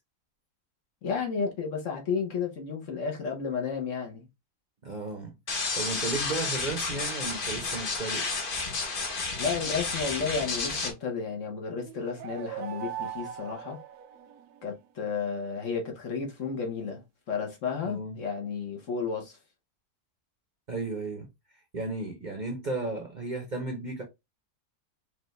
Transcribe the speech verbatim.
يعني بتبقى ساعتين كده في اليوم في الاخر قبل ما انام يعني. اه. طب وانت ليك بقى في الرسم يعني ولا انت لسه مبتدئ؟ لا الرسم والله يعني لسه ابتدى، يعني مدرسة الرسم هي اللي حببتني فيه الصراحة. كانت آه، هي كانت خريجة فنون جميلة، فرسمها اه. يعني فوق الوصف. ايوه ايوه. يعني يعني انت، هي اهتمت بيك